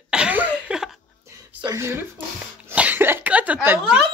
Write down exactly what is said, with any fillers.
So beautiful. I got it.